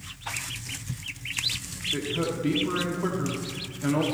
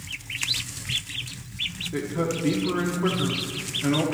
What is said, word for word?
It cut deeper and quicker, and